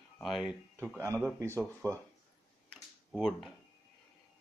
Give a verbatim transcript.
I took another piece of uh, wood